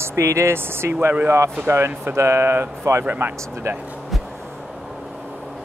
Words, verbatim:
Speed is to see where we are for going for the five rep max of the day.